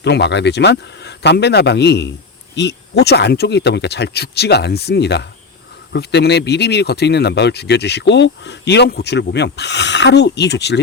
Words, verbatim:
도록 막아야 되지만 담배 나방이 이 고추 안쪽에 있다 보니까 잘 죽지가 않습니다. 그렇기 때문에 미리미리 겉에 있는 나방을 죽여주시고 이런 고추를 보면 바로 이 조치를